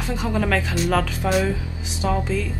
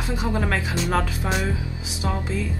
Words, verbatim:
I think I'm gonna make a Ludfo style beat.